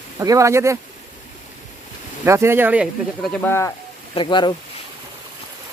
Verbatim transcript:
Oke Pak, lanjut ya. Lewat sini aja kali ya, kita, kita coba trek baru.